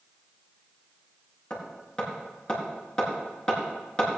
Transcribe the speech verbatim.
(no speech)